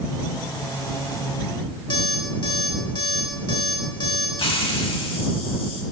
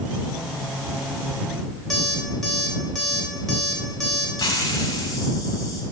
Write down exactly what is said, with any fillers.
(no speech)